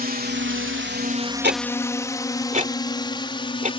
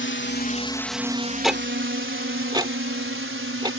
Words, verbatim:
(no speech)